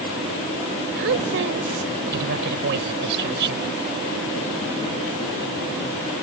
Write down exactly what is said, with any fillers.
Nonsense. Interrupted a voice at the station.